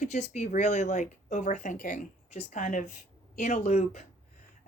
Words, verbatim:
could just be really like overthinking, just kind of in a loop.